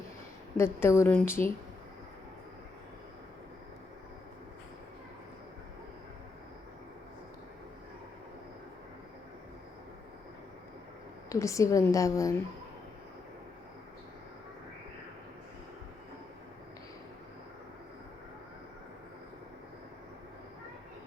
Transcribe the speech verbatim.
दत्तगुरूंची तुलसी वृंदावन,